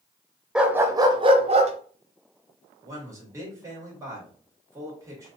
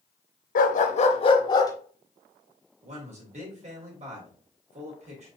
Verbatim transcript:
One was a big family Bible full of pictures.